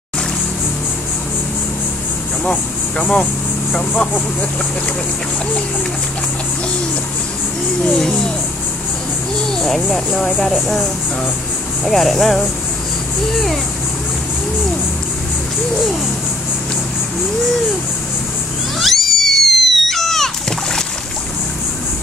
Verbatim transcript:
Come on, come on, come on. I got, no, I got it now. Uh, I got it now.